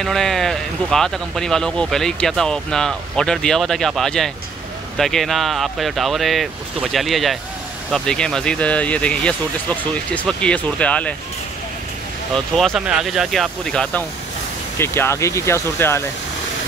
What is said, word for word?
इन्होंने इनको कहा था कंपनी वालों को पहले ही किया था, अपना ऑर्डर दिया हुआ था कि आप आ जाएं ताकि ना आपका जो टावर है उसको बचा लिया जाए। तो आप देखें मज़ीद ये देखें ये सूरत इस वक्त इस वक्त की ये सूरत हाल है। और थोड़ा सा मैं आगे जाके आपको दिखाता हूँ कि क्या आगे की क्या सूरत हाल है।